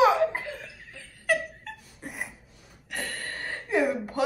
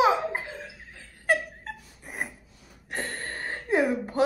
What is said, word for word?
Fuck.